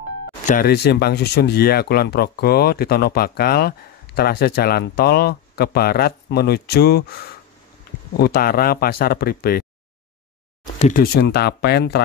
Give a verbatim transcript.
Dari Simpang Susun Hia Kulon Progo di Tono Bakal, trase jalan tol ke barat menuju utara Pasar Pribe. Di Dusun Tapen